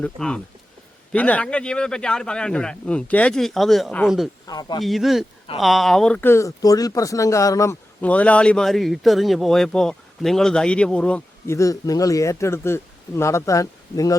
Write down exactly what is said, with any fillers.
പിന്നെ ചേച്ചി അത് കൊണ്ട് ഇത് അവർക്ക് തൊഴിൽ പ്രശ്നം കാരണം മുതലാളിമാർ ഇട്ടെറിഞ്ഞ് പോയപ്പോൾ നിങ്ങൾ ധൈര്യപൂർവ്വം ഇത് നിങ്ങൾ ഏറ്റെടുത്ത് നടത്താൻ നിങ്ങൾ